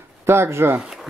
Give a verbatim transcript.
Также